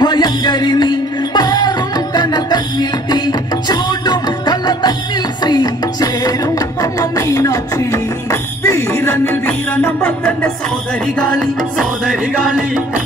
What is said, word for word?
ഭയങ്കരിനി പാറും തന തന്നിൽ തീ ചൂടും തല തന്നിൽ ശ്രീ ചേരും അമ്മ മീനാക്ഷി വീരനിൽ വീരനം ഭക്തന്റെ സോദരി കാളി സോദരി കാളി